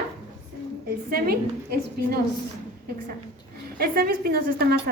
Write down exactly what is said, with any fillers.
El semi-espinoso. Exacto. El semi-espinoso está más